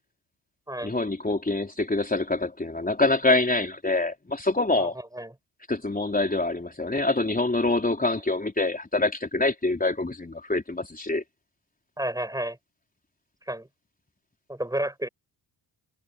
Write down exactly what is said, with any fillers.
はい。日本に貢献してくださる方っていうのがなかなかいないので、まあ、そこはいもはいはい。一つ問題ではありますよね。あと日本の労働環境を見て働きたくないっていう外国人が増えてますし、はいはいはい。確かに。なんかブラックで。